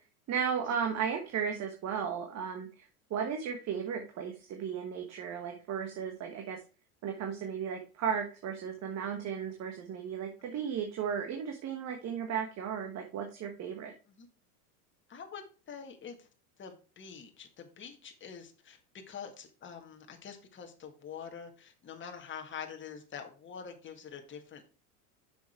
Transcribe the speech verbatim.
Now, um, I am curious as well. Um, what is your favorite place to be in nature? Like versus like I guess when it comes to maybe like parks versus the mountains versus maybe like the beach or even just being like in your backyard. Like what's your favorite? Mhm. I would say it's the beach. The beach is because, um, I guess because the water, no matter how hot it is, that water gives it a different